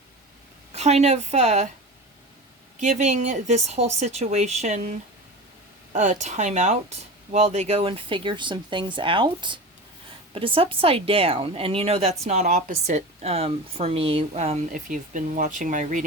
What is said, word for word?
kind of uh, giving this whole situation a timeout while they go and figure some things out. But it's upside down, and you know that's not opposite um, for me um, if you've been watching my reading.